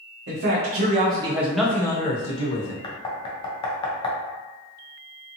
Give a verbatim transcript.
In fact, curiosity has nothing on earth to do with it.